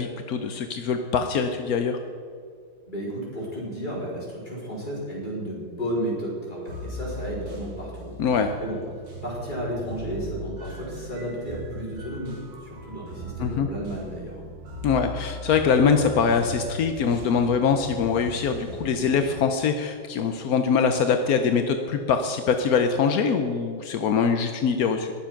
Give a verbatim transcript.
plutôt de ceux qui veulent partir étudier ailleurs? Beh, écoute, pour tout te dire, la la structure française, elle donne de bonnes méthodes de travail et ça, ça aide vraiment partout. Ouais. Mais bon, partir à l'étranger, ça demande parfois de s'adapter à plus d'autonomie, surtout dans des systèmes comme Mmh. l'Allemagne d'ailleurs. Ouais, c'est vrai que l'Allemagne, ça paraît assez strict et on se demande vraiment s'ils vont réussir, du coup, les élèves français qui ont souvent du mal à s'adapter à des méthodes plus participatives à l'étranger ou c'est vraiment une juste une idée reçue?